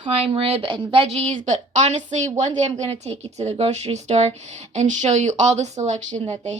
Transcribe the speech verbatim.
prime rib and veggies. But honestly, one day I'm going to take you to the grocery store and show you all the selection that they